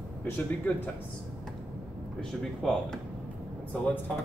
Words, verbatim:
They should be good tests. They should be quality. And so let's talk